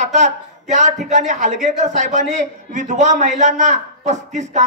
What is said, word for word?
त्या ठिकाणी हलगेकर साहेबांनी विधवा महिलांना पस्तीस